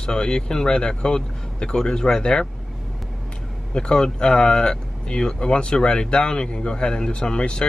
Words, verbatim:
So you can write that code. The code is right there. The code, uh, you once you write it down, you can go ahead and do some research.